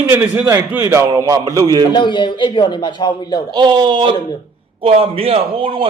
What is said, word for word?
မျက်နှာချင်းဆိုင်တွေ့တာတော့မှမလုပ်ရဲဘူးမလုပ်ရဲဘူးအိပ်ပျော်နေမှာချောင်းပြီးလောက်တာအော်ကွာမင်းကဟိုးလုံးက